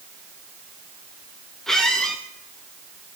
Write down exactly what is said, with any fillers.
(no speech)